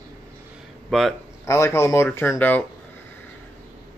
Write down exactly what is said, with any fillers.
But I like how the motor turned out.